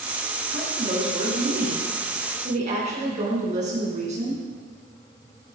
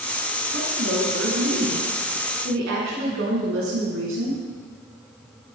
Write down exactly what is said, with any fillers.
What on earth does he mean? Is he actually going to listen and reason?